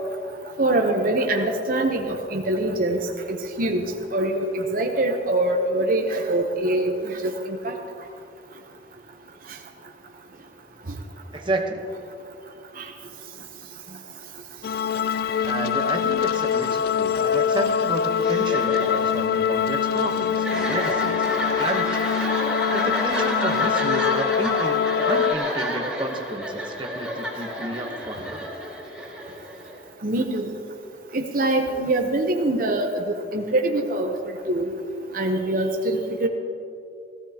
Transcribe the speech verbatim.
For our very understanding of intelligence, it's huge. Are you excited or worried about A I future's impact? Exactly. And I think it's a mix of both. I'm excited about the potential for solving complex problems in medicines or planning, but the potential for misuse or in- unintended consequences definitely keep me up for now. Me too. It's like we are building the this incredibly powerful tool, and we are still figuring